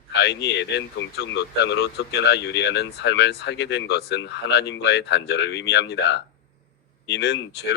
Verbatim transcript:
가인이 에덴 동쪽 노땅으로 쫓겨나 유리하는 삶을 살게 된 것은 하나님과의 단절을 의미합니다. 이는 죄로